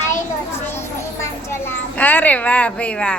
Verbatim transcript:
અરે વાહ ભાઈ વાહ.